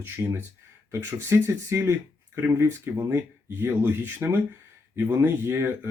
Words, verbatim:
злочинець. Так що всі ці цілі кремлівські, вони є логічними і вони є